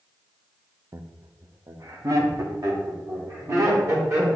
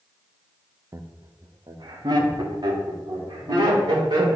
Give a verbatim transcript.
(no speech)